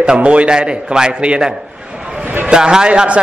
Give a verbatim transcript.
tầm môi đây đi cái bài kia nè ta hai